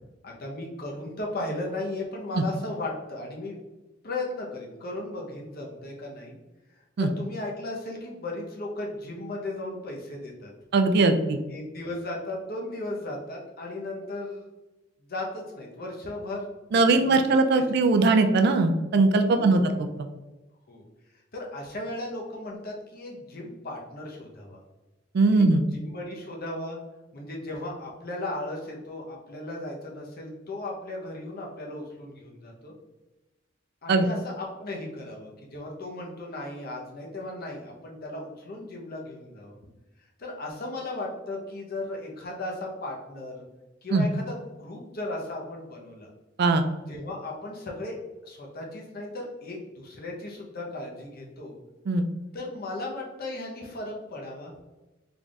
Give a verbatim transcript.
आता मी करून तर पाहिलं नाहीये, पण मला असं वाटतं आणि मी प्रयत्न करीन, करून बघीन जमतंय का नाही. तर हं. तुम्ही ऐकलं असेल, की बरीच लोकं जिममध्ये जाऊन पैसे देतात. अगदी, अगदी. एक दिवस जातात, दोन दिवस जातात आणि नंतर जातच नाहीत. वर्षभर नवीन वर्षाला तर अगदी तसेच उधाण येतं ना, संकल्प हो, बनवतात लोकं. हो. तर अशा वेळेला लोकं म्हणतात, की एक जिम पार्टनर शोधावा. एक हं. जिम बडी शोधावा. म्हणजे जेव्हा आपल्याला आळस येतो, आपल्याला जायचं नसेल, तो आपल्या घरी येऊन आपल्याला उचलून घेऊन जातो. आणि अगदी. असं आपणही करावं, की जेव्हा तो म्हणतो, "नाही, आज नाही," तेव्हा नाही, आपण त्याला उचलून जिमला घेऊन जावं. तर असं मला वाटतं, की जर एखादा असा पार्टनर किंवा हं. एखादा ग्रुप जर असा आपण बनवला, हां. जेव्हा आपण सगळे स्वतःचीच नाही तर एक दुसऱ्याची सुद्धा काळजी घेतो, हं. तर मला वाटतं ह्यानी फरक पडावा.